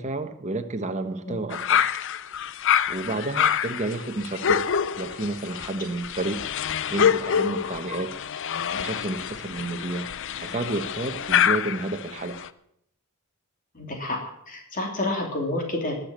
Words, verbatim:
التفاعل ويركز على المحتوى أكتر، وبعدها يرجع ياخد مشاركات لو في مثلا حد من الفريق ينزل يقدم التعليقات بشكل مختصر من المذيع، هساعده يختار ويزود من هدف الحلقة. عندك حق، ساعات صراحة الجمهور كده